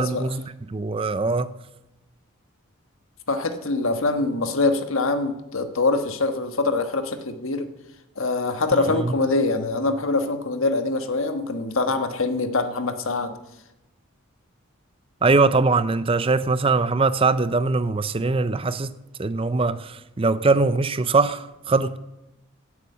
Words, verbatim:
بس بوستد و اه فحتة الأفلام المصرية بشكل عام اتطورت في الش- في الفترة الأخيرة بشكل كبير. آه، حتى الأفلام مم. الكوميدية، يعني أنا بحب الأفلام الكوميدية القديمة شوية، ممكن بتاعت أحمد حلمي، بتاعت محمد سعد. ايوه طبعا. انت شايف مثلا محمد سعد ده من الممثلين اللي حاسس ان هم لو كانوا مشوا صح خدوا